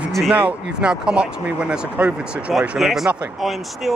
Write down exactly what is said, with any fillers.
You've now, you've now come right. up to me when there's a COVID situation right, yes, over nothing. I'm still